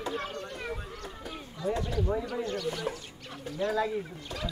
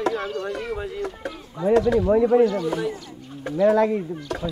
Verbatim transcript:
मैले पनि मैले पनि मेरो लागि